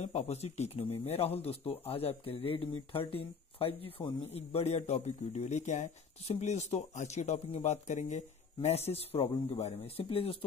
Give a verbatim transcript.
पापा टेक्नोमी में राहुल दोस्तों आज आपके Redmi thirteen five G phone में एक बढ़िया टॉपिक वीडियो लेके आए। तो सिंपली दोस्तों आज के टॉपिक में बात करेंगे मैसेज प्रॉब्लम के बारे में। सिंपली दोस्तों